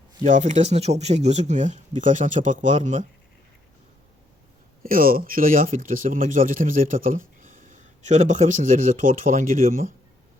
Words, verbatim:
Yağ filtresinde çok bir şey gözükmüyor. Birkaç tane çapak var mı? Yo, şu da yağ filtresi. Bunu da güzelce temizleyip takalım. Şöyle bakabilirsiniz elinize tort falan geliyor mu?